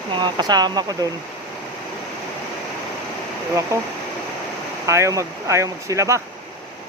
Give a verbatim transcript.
mga kasama ko doon. Ewan ko, ayaw mag ayaw magsila ba?